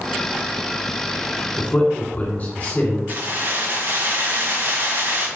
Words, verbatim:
The foot was put into the city.